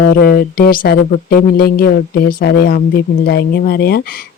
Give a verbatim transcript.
और ढेर सारे भुट्टे मिलेंगे और ढेर सारे आम भी मिल जाएंगे हमारे यहाँ।